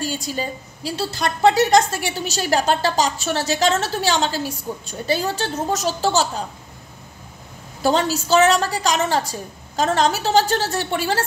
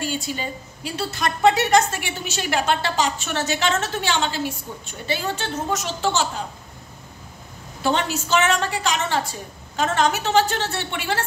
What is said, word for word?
দিয়েছিলে, কিন্তু থার্ড পার্টির কাছ থেকে তুমি সেই ব্যাপারটা পাচ্ছ না, যে কারণে তুমি আমাকে মিস করছো। এটাই হচ্ছে ধ্রুব সত্য কথা। তোমার মিস করার আমাকে কারণ আছে, কারণ আমি তোমার জন্য যে পরিমাণে